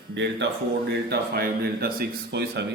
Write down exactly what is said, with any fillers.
delta four, delta five, delta six कोई सा भी